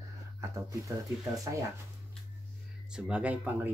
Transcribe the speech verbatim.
atau titel-titel saya sebagai panglima